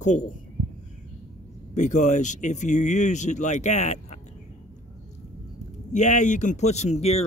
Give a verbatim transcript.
cool. Because if you use it like that, yeah, you can put some gear